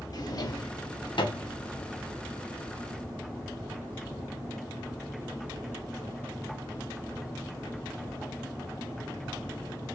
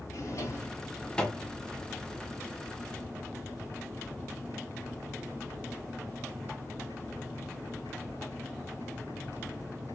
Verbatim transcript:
(no speech)